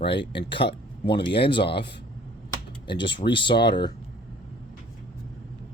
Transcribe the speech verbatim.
right, and cut one of the ends off and just resolder